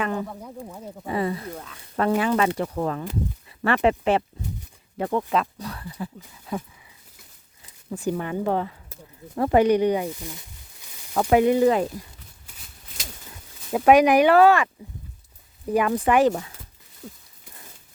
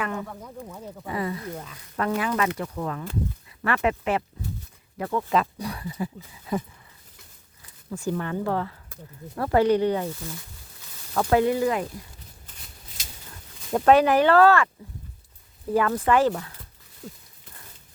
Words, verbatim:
ฟังฟังยังบันเจ้าของมาแป๊บๆเดี๋ยวก็กลับมันสิมันบ่เอาไปเรื่อยๆนะเอาไปเรื่อยๆจะไปไหนรอดยามไซบ่